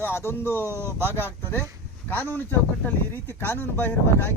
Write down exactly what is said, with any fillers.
ಅದೊಂದು ಭಾಗ ಆಗ್ತದೆ. ಕಾನೂನು ಚೌಕಟ್ಟಲ್ಲಿ ಈ ರೀತಿ ಕಾನೂನು ಬಾಹಿರವಾಗಿ